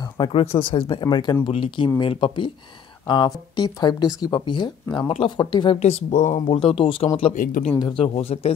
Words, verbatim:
Micro XL size में American बुल्ली की mail puppy forty five days की पपी है। आ, मतलब फोर्टी फाइव डेज बोलता हूँ तो उसका मतलब एक दो दिन इधर उधर हो सकते हैं।